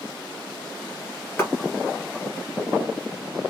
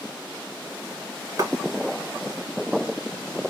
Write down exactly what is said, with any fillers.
(no speech)